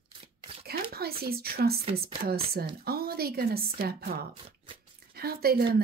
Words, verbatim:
Can Pisces trust this person? Are they going to step up? Have they learned